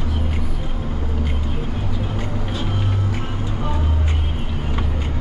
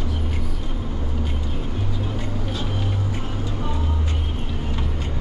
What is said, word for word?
(no speech)